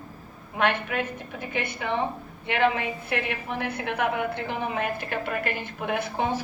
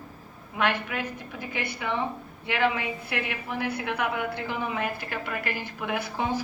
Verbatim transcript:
Mas para esse tipo de questão, geralmente seria fornecida a tabela trigonométrica para que a gente pudesse consultar